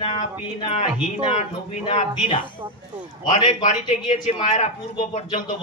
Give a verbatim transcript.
পিনা হিনা নবীনা দিনা অনেক বাড়িতে গিয়েছে মায়েরা পূর্ব পর্যন্ত